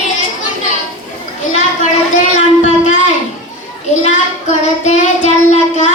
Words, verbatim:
ఇలా కొడితే లంపకాయ, ఇలా కొడితే జల్లకాయ.